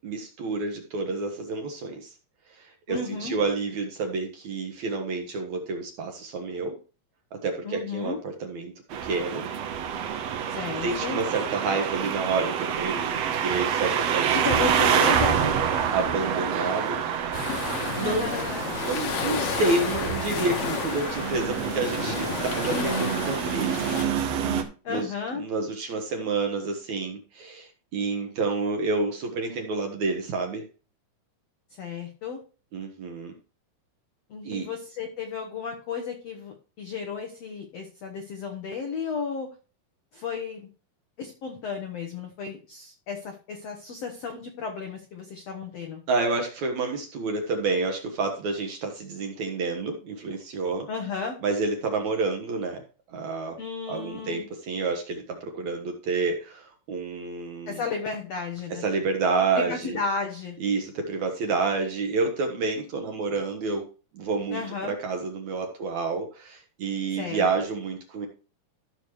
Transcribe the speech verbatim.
Mistura de todas essas emoções. Eu senti o Uhum. alívio de saber que finalmente eu vou ter um espaço só meu, até porque aqui é um Uhum. apartamento pequeno. Senti uma Certo. certa raiva ali na hora que eu vi que ele só tinha ali abandonado. Não não não sei, não diria que um clima de surpresa, porque a gente tá ali muito convivendo nos Aham. nas últimas semanas, assim, e então eu super entendo o lado dele, sabe. Certo. Uhum. E e E você teve alguma coisa que vo que gerou esse essa decisão dele ou foi espontâneo mesmo, não foi s essa essa sucessão de problemas que vocês estavam tendo? Ah, eu acho que foi uma mistura também, eu acho que o fato da gente estar se desentendendo influenciou, Aham. mas ele tá namorando, né, há algum Hum. tempo, assim, eu acho que ele tá procurando ter Essa um liberdade, essa né. liberdade Privacidade. isso, ter privacidade. Eu também tô namorando e eu vou muito pra Aham. casa do meu atual, e Certo. viajo muito com ele.